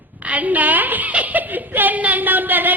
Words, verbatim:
அண்ணா